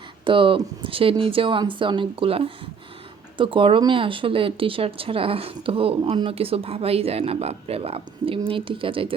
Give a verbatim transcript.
তো সে নিজেও আনছে অনেকগুলা। তো গরমে আসলে টি শার্ট ছাড়া তো অন্য কিছু ভাবাই যায় না, বাপরে বাপ, এমনি টিকা যাইতে